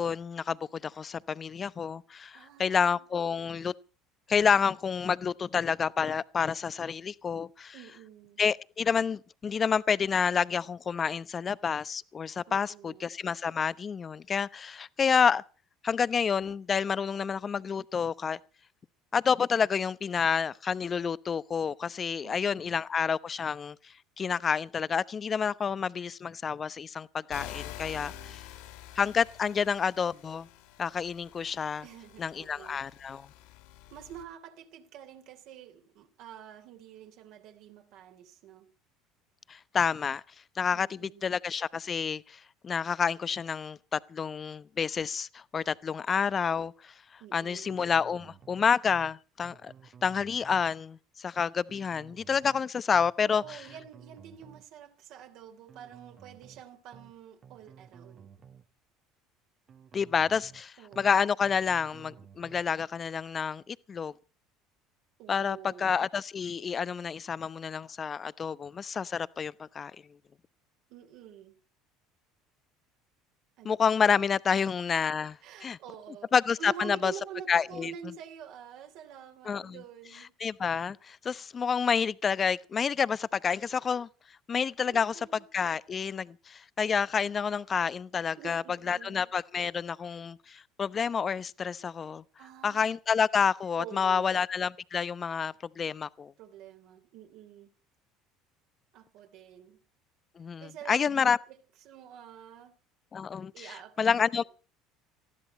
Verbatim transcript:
nakabukod ako sa pamilya ko, kailangan kong lut kailangan kong magluto talaga para para sa sarili ko. Mm. Eh, hindi naman hindi naman puwede na lagi akong kumain sa labas or sa fast food Mm. kasi masama din 'yun. Kaya kaya hangga't ngayon dahil marunong naman akong magluto ka adobo talaga yung pinaka-niluluto ko kasi ayun ilang araw ko siyang kinakain talaga at hindi naman ako mabilis magsawa sa isang pagkain kaya hangga't andiyan ang adobo, kakainin ko siya ng ilang Mm. araw. Mas makakatipid ka rin kasi, ah, hindi rin siya madali mapanis 'no? Tama, nakakatipid Mm. talaga siya kasi nakakain ko siya ng tatlong beses or tatlong araw. Ano yung Mm. simula um umaga, tang tanghalian, saka gabihan. Hindi talaga ako nagsasawa pero Oo, 'yan 'yan din yung masarap sa adobo parang puwede siyang pang all around. 'Di ba ta's Oo. mag-aano ka na lang, mag maglalaga ka na lang ng itlog. Para Oo. pagka ah, ta's i i-ano mo na, isama mo na lang sa adobo, mas sasarap pa yung pagkain mo. Mm. Ano Mukhang marami na tayong na Oo, ang napag-usapan dami ko about sa pagkain. natututunan sa'yo, ah, salamat Oo, dun. 'di ba? Ta's mukhang mahilig talaga mahilig ka ba sa pagkain? Kasi ako mahilig talaga ako sa Mm. pagkain nag kaya kain ako ng kain talaga 'pag lalo na Mm. 'pag meron akong problema or stress ako, Ah, kakain talaga ako at oo. mawawala na lang bigla yung mga problema ko. Problema, mm. Ako din. Uy, Mhm, ayun salamat sa mara tips mo, ah. Oo, walang ano I-a-apply ko.